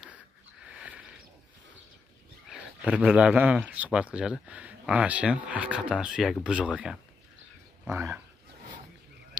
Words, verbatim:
Bir-birlaridan suhbat qilishadi. Mana shu ham haqiqatan suyagi buzuq ekan. Mana.